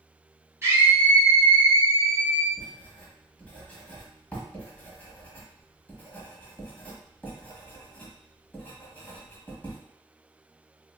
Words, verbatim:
(no speech)